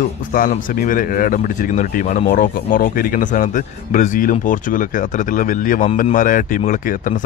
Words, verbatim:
സ്ഥാനം സെമി വരെ ഇടം പിടിച്ചിരിക്കുന്ന ഒരു ടീമാണ് മൊറോക്കോ. മൊറോക്കോ ഇരിക്കേണ്ട സ്ഥാനത്ത് ബ്രസീലും പോർച്ചുഗലൊക്കെ അത്തരത്തിലുള്ള വലിയ വമ്പന്മാരായ ടീമുകളൊക്കെ എത്തേണ്ട